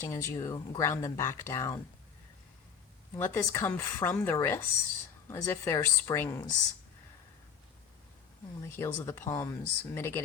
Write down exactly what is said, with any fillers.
as you ground them back down. Let this come from the wrists, as if they're springs. The heels of the palms, mitigating